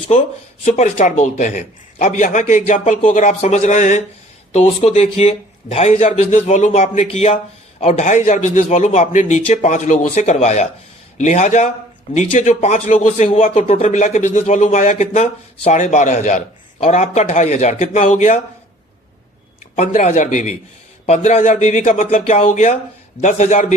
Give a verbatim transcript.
उसको सुपरस्टार बोलते हैं। अब यहाँ के एग्जाम्पल को अगर आप समझ रहे हैं तो उसको देखिए, ढाई हजार बिजनेस वॉल्यूम आपने किया और ढाई हजार बिजनेस वॉल्यूम आपने नीचे पांच लोगों से करवाया, लिहाजा नीचे जो पांच लोगों से हुआ तो टोटल मिला के बिजनेस वॉल्यूम आया कितना, साढ़े बारह हजार और आपका ढाई हजार, कितना हो गया, पंद्रह हजार बीवी। पंद्रह हजार बीवी का मतलब क्या हो गया, दस हजार